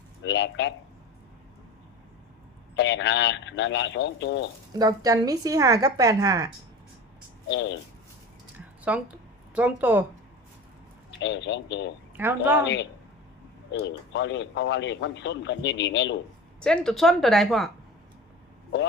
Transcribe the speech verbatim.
แล้วครับแปดห้านั่นละสองตัวดอกจันมีสี่ห้ากับแปดห้าเออสองสองตัวเออสองตัวเอาล่องเออพอเลขเพราะว่าเลขมันส้นกันได้ดีไหมลูกเส้นตัวส้นตัวใดพ่อ